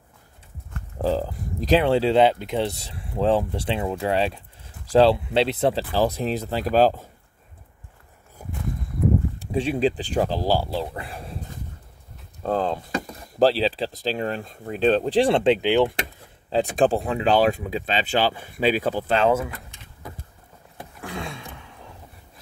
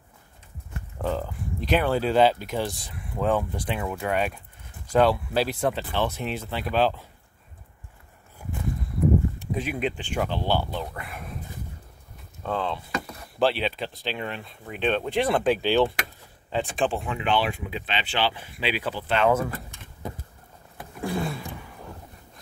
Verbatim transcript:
Uh, you can't really do that because, well, the stinger will drag. So maybe something else he needs to think about. Because you can get this truck a lot lower. Um, but you have to cut the stinger and redo it, which isn't a big deal. That's a couple hundred dollars from a good fab shop, maybe a couple thousand.